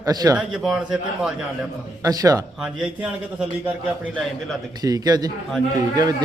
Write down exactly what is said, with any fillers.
ਅੱਛਾ ਇਹਨਾਂ ਜ਼ਬਾਨ ਸਿਰ ਤੇ ਮਾਲ ਜਾਣ ਲਿਆ ਆਪਣਾ ਅੱਛਾ ਹਾਂਜੀ ਇੱਥੇ ਆਣ ਕੇ ਤਸੱਲੀ ਕਰਕੇ ਆਪਣੀ ਲੈ ਜਾਂਦੇ ਲੱਦ ਕੇ ਠੀਕ ਹੈ ਜੀ ਹਾਂਜੀ ਠੀਕ ਹੈ।